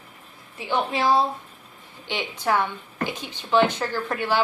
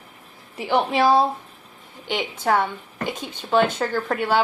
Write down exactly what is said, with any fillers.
the oatmeal, it um, it keeps your blood sugar pretty low.